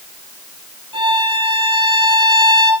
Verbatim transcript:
(no speech)